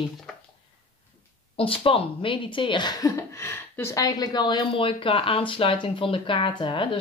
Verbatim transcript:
ontspan, mediteer. Dus eigenlijk wel heel mooi qua aansluiting van de kaarten. Hè? Dus